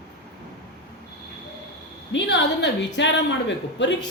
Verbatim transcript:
ನೀನು ಅದನ್ನು ವಿಚಾರ ಮಾಡಬೇಕು, ಪರೀಕ್ಷೆ